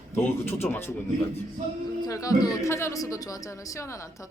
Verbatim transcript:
너무 그 초점 맞추고 있는 것 같아. 결과도 타자로서도 좋았잖아. 시원한 안타도